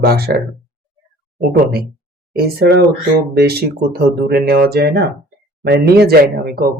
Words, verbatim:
বাসার উঠোনে। এছাড়াও তো বেশি কোথাও দূরে নেওয়া যায় না, মানে নিয়ে যাই না আমি কখনো।